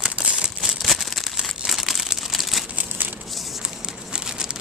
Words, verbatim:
(no speech)